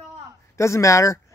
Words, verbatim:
Doesn't matter.